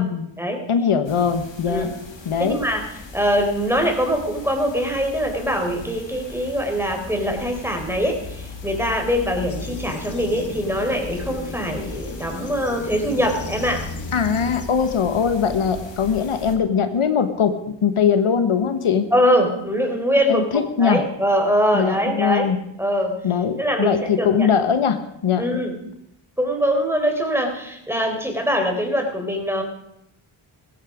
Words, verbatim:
Đấy. Em hiểu rồi. Dạ. Ừ. Đấy. Nhưng mà uh, nói lại có một cũng có một cái hay, tức là cái bảo cái cái cái gọi là quyền lợi thai sản này ấy, người ta bên bảo hiểm chi trả cho mình ấy thì nó lại không phải đóng uh, thuế thu nhập em ạ. À, ôi trời ơi, vậy là có nghĩa là em được nhận nguyên một cục tiền luôn đúng không chị? Ừ, nguyên em một thích cục đấy. Ờ, ờ, dạ, đấy, đấy. Ờ. Đấy, tức là mình vậy sẽ thì cũng nhận. Đỡ nhỉ? Dạ. Ừ. Cũng, cũng nói chung là là chị đã bảo là cái luật của mình nó